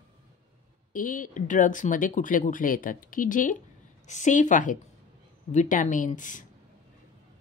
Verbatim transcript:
ए ड्रग्समध्ये कुठले कुठले येतात की जे सेफ आहेत. विटॅमिन्स,